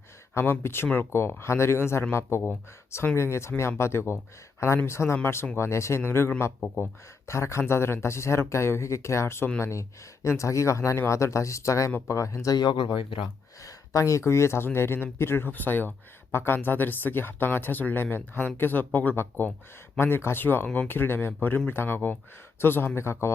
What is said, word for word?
한번 비춤을 하늘의 은사를 맛보고 성령에 참여한 바 되고 하나님의 선한 말씀과 내세의 능력을 맛보고 타락한 자들은 다시 새롭게 하여 회개케야 할 수 없나니 이는 자기가 하나님의 아들을 다시 십자가에 못 박아 현저히 역을 보입니다. 땅이 그 위에 자주 내리는 비를 흡수하여 박한 자들이 쓰기 합당한 채소를 내면 하나님께서 복을 받고 만일 가시와 엉겅퀴를 내면 버림을 당하고 저주함에 가까워